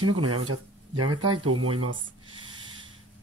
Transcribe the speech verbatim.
き抜くのやめちゃ、やめたいと思います。